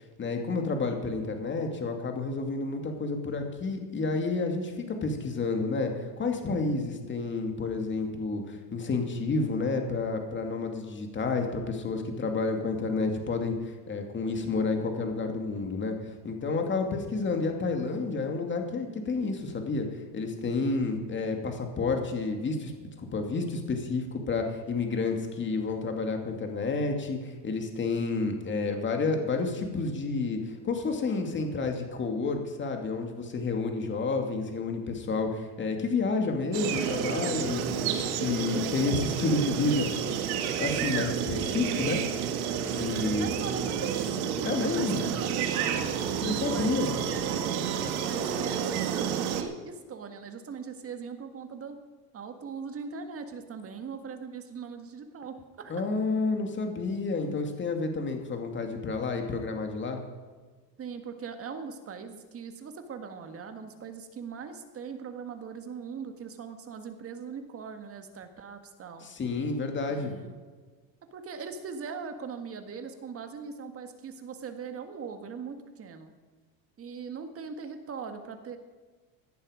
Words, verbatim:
né? E como eu trabalho pela internet, eu acabo resolvendo muita coisa por aqui e aí a gente fica pesquisando, né? Quais países têm, por exemplo, incentivo, né, para para nômades digitais, para pessoas que trabalham com a internet, podem é, com isso morar em qualquer lugar do mundo, né? Então eu acabo pesquisando. E a Tailândia é um lugar que, que tem isso, sabia? Eles têm é, passaporte, visto, desculpa, visto específico para imigrantes que vão trabalhar com a internet. Eles têm é, várias, vários tipos de... como se fossem centrais de cowork, sabe? Onde você reúne jovens, reúne pessoal é, que viaja mesmo, trabalha, e, e tem esse estilo de vida assim, mais específico, né? E, é mesmo. Estônia, né? Justamente esse exemplo por conta do alto uso de internet. Eles também oferecem visto de nômade digital. Ah, não sabia. Então isso tem a ver também com sua vontade de ir para lá e programar de lá? Sim, porque é um dos países que, se você for dar uma olhada, é um dos países que mais tem programadores no mundo, que eles falam que são as empresas unicórnio, né? As startups e tal. Sim, verdade. É porque eles fizeram a economia deles com base nisso. É um país que, se você ver, ele é um ovo, ele é muito pequeno. E não tem território para ter.